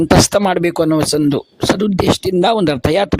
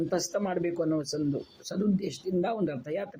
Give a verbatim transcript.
ಅಂತಸ್ಥ ಮಾಡಬೇಕು ಅನ್ನೋ ಒಂದು ಸದುದ್ದೇಶದಿಂದ ಒಂದು ರಥಯಾತ್ರೆ